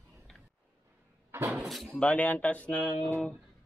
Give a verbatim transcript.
Bali, ang taas ng